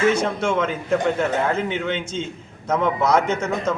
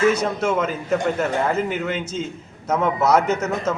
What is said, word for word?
ఉద్దేశంతో వారు ఇంత పెద్ద ర్యాలీ నిర్వహించి తమ బాధ్యతను తమ